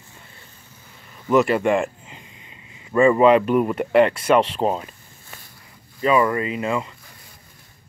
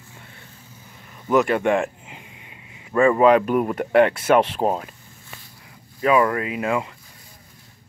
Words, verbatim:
Look at that. Red, white, blue with the X, South Squad. Y'all already know.